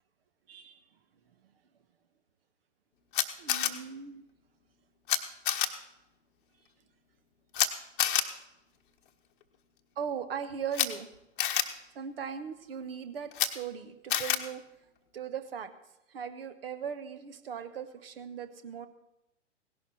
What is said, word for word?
Oh, I hear you. Sometimes you need that story to pull you through the facts. Have you ever read historical fiction that's more